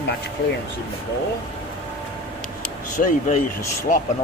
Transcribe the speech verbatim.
Much clearance in the bore. C Vs are slopping